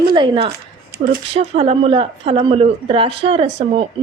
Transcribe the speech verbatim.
ఫలములైన వృక్ష ఫలముల ఫలములు ద్రాక్షారసము